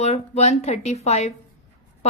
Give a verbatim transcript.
for one thirty-five